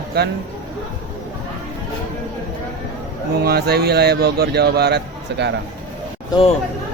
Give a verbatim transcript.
Kan menguasai wilayah Bogor, Jawa Barat sekarang. Tuh.